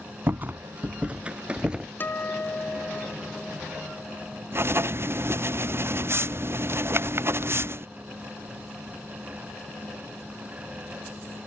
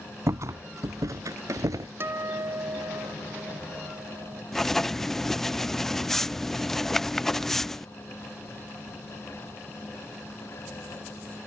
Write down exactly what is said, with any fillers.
(no speech)